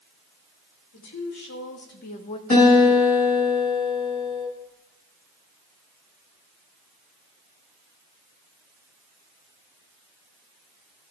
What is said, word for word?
The two shoals to be avoided.